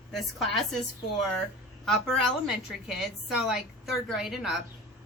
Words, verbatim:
This class is for upper elementary kids, so like third grade and up.